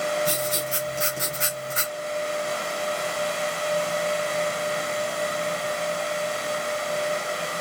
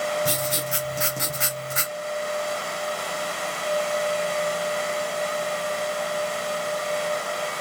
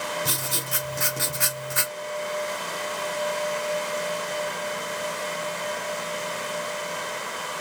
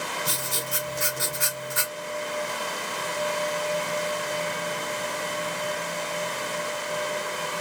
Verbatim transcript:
(no speech)